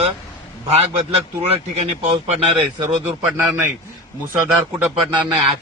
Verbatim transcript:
भाग बदलक तुरळक ठिकाणी पाऊस पडणार आहे, सर्वदूर पडणार नाही, मुसळधार कुठं पडणार नाही.